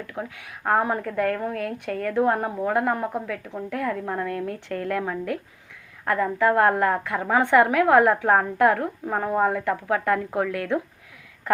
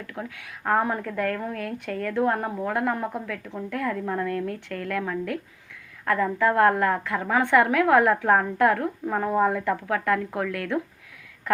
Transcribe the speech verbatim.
పెట్టుకొని ఆ మనకి దైవం ఏం చెయ్యదు అన్న మూఢనమ్మకం పెట్టుకుంటే అది మనం ఏమీ చేయలేమండి. అదంతా వాళ్ళ కర్మానుసారమే వాళ్ళు అట్లా అంటారు, మనం వాళ్ళని తప్పు పట్టడానికి కూడా లేదు.